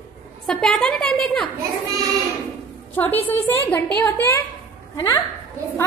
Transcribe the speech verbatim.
सब पे आता है ना टाइम देखना? yes, छोटी सुई से घंटे होते हैं, है ना? yes,